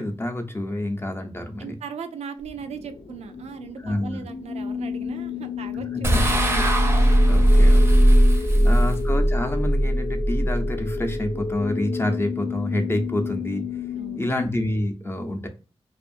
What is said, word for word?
తాగొచ్చు ఏం కాదంటారు ఇంక మరి. తర్వాత నాకు నేనదే చెప్పుకున్నా. ఆ! రెండు ఆ! పర్వాలేదంటున్నారు ఎవరినడిగినా తాగొచ్చు ఓకే. ఓకే. ఆహ్, సో, చాలా మందికేంటంటే టీ తాగితే రిఫ్రెష్ అయిపోతాం, రీచార్జ్ అయిపోతాం, హెడేక్ పోతుంది. అవును. ఇలాంటివి ఆహ్, ఉంటాయి.